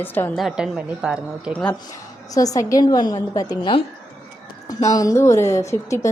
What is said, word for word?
டெஸ்ட்டை வந்து அட்டன் பண்ணி பாருங்கள். ஓகேங்களா? ஸோ செகண்ட் ஒன் வந்து பார்த்திங்கன்னா நான் வந்து ஒரு ஃபிஃப்டி